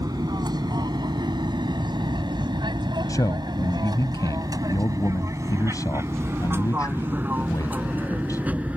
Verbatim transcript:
So, when evening came, the old woman hid herself under the tree, waiting for the pigs.